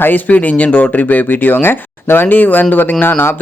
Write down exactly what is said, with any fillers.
High speed engine rotary B D ஓங்க. இந்த வண்டி வந்து பார்த்திங்கன்னா நாற்பது